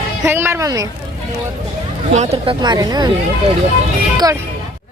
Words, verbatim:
ಹೆಂಗೆ ಮಾರು ಮಮ್ಮಿ? ಮೂವತ್ತು ರೂಪಾಯಿ ಮಾರೇನಾ? ಕೊಡು.